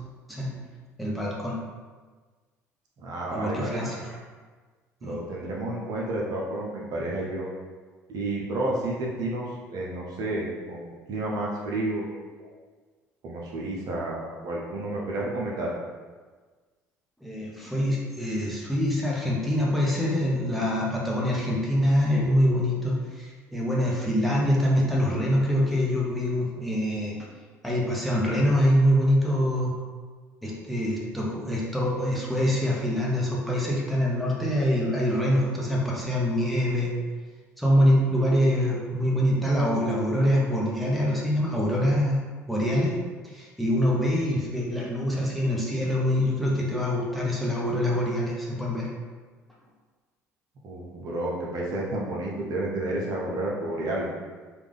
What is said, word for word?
el balcón. Ah, Igual vale, que vale. Francia. Lo Mm. tendremos en cuenta de todas formas, mi pareja y yo. Y, bro, así destinos, eh, no sé, con un clima más frío, como Suiza o alguno, ¿me podrías recomendar? Eh, fue eh, Suiza, Argentina, puede ser. eh, La Patagonia Argentina es muy bonito. Eh, bueno, en Finlandia también están los renos, creo que yo vi un, eh, hay paseo en renos, ahí muy bonito. Este, esto, esto, eh, Suecia, Finlandia, esos países que están en el norte, hay, hay renos, entonces han paseado en nieve. Son boni- lugares muy bonitos. Está la, la aurora boreal, algo así se llama, aurora boreal, y uno ve y ve las luces así en el cielo, y yo creo que te va a gustar eso, las auroras boreales se pueden ver. Uf, bro, qué paisajes tan bonitos deben tener esas auroras boreales.